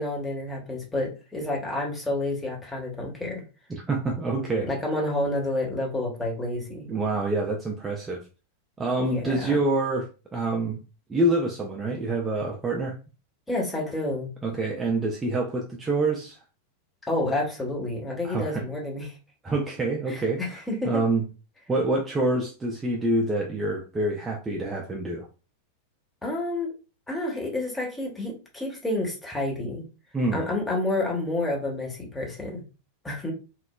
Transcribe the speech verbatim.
No, and then it happens, but it's like I'm so lazy, I kinda don't care. Okay. Like, I'm on a whole 'nother le level of, like, lazy. Wow, yeah, that's impressive. Um, does Yeah. your um, you live with someone, right? You have a partner? Yes, I do. Okay, and does he help with the chores? Oh, absolutely. I think he does more than me. Okay, okay. Um, what what chores does he do that you're very happy to have him do? Um, I don't he it's like he he keeps things tidy. I'm Hmm. I'm I'm more I'm more of a messy person.